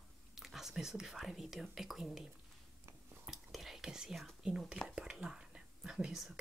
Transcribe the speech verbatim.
ha smesso di fare video e quindi direi che sia inutile parlarne, visto